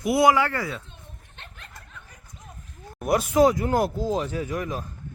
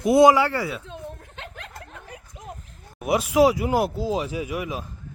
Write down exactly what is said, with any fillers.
કૂવો લાગે છે, વર્ષો જૂનો કૂવો છે, જોઈ લો.